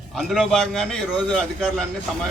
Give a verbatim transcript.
అందులో భాగంగానే ఈరోజు అధికారులన్నీ సమా